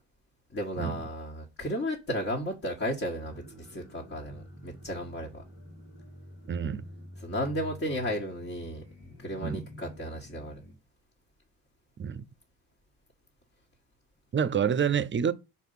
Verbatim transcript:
でもな、車やったら頑張ったら買えちゃうよな、別にスーパーカーでも。めっちゃ頑張れば。うん。そう、何でも手に入るのに、車に行くかって話ではある。うん。なんかあれだね、医学